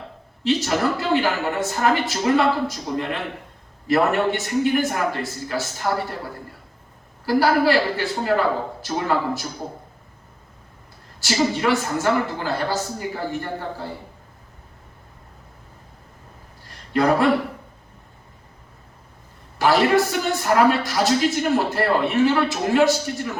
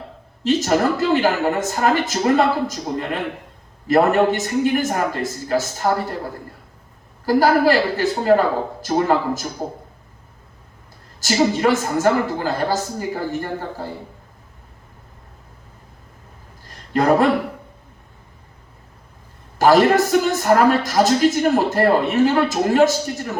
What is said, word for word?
이 전염병이라는 거는 사람이 죽을 만큼 죽으면은 면역이 생기는 사람도 있으니까 스탑이 되거든요. 끝나는 거예요. 그렇게 소멸하고 죽을 만큼 죽고. 지금 이런 상상을 누구나 해봤습니까? 이 년 가까이. 여러분, 바이러스는 사람을 다 죽이지는 못해요. 인류를 종멸시키지는